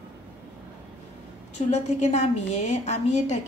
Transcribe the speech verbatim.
চুলা থেকে নামিয়ে আমি এটাকে